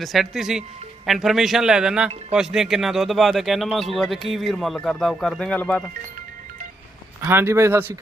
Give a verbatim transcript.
ਸੈੱਟਤੀ ਸੀ information ਲੈ ਦੇਣਾ, ਪੁੱਛਦੇ ਹਾਂ ਕਿੰਨਾ ਦੁੱਧ ਬਾਅਦ ਕਿੰਨਾ ਸੂਆ ਤੇ ਕੀ ਵੀਰ ਮੁੱਲ ਕਰਦਾ, ਉਹ ਕਰਦੇ ਗੱਲਬਾਤ। ਹਾਂਜੀ ਬਾਈ ਸਤਿ ਸ਼੍ਰੀ ਅਕਾਲ।